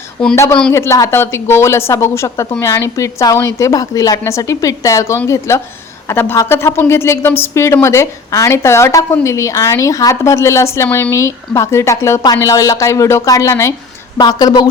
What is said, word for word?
उंडा बनवून घेतला हातावरती गोल असा बघू शकता तुम्ही आणि पीठ चाळून इथे भाकरी लाटण्यासाठी पीठ तयार करून घेतलं। आता भाकर थापून घेतली एकदम स्पीडमध्ये आणि तव्यावर टाकून दिली आणि हात भरलेला असल्यामुळे मी भाकरी टाकल्यावर पाणी लावलेला काही व्हिडिओ काढला नाही। भाकर बघू